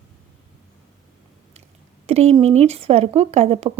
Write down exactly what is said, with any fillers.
three minutes వరకు కదపకు